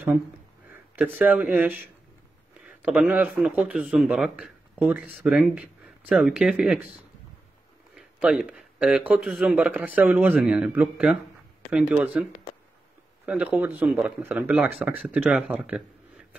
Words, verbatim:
بتتساوي ايش؟ طبعا نعرف ان قوة الزنبرك قوة السبرينج تساوي كي في اكس. طيب قوة الزنبرك راح تساوي الوزن، يعني بلوكة فعندي وزن فعندي قوة الزنبرك مثلا بالعكس عكس اتجاه الحركة،